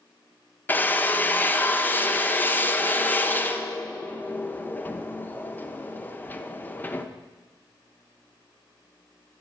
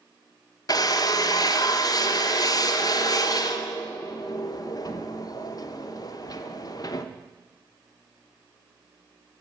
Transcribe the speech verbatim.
(no speech)